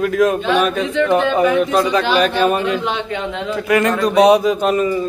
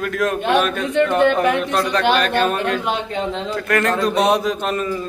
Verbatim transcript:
Video बना के तुहाडे तक लैके आवांगे। ट्रेनिंग तो बाद तुहानू